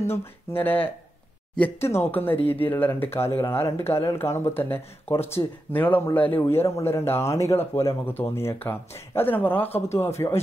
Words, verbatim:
എന്നും ഇങ്ങനെ എത്തി നോക്കുന്ന രീതിയിലുള്ള രണ്ട് കാലുകളാണ്. ആ രണ്ട് കാലുകൾ കാണുമ്പോൾ തന്നെ കുറച്ച് നീളമുള്ള അല്ലെങ്കിൽ ഉയരമുള്ള രണ്ട് ആണികളെ പോലെ നമുക്ക് തോന്നിയേക്കാം. അതിനെ മറാഖബത്തുഹാ ഫി